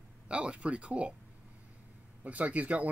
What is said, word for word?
That looks pretty cool. Looks like he's got one